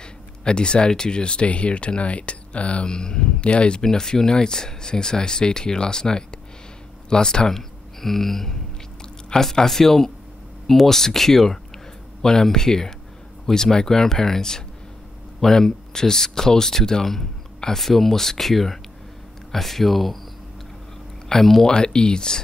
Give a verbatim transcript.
I decided to just stay here tonight. Um, yeah, it's been a few nights since I stayed here last night. Last time. Mm, I, f I feel more secure when I'm here with my grandparents. When I'm just close to them, I feel more secure. I feel I'm more at ease.